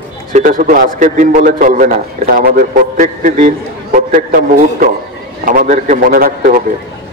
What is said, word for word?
সেটা শুধু আজকের দিন বলে চলবে না, এটা আমাদের প্রত্যেকটি দিন প্রত্যেকটা মুহূর্ত আমাদেরকে মনে রাখতে হবে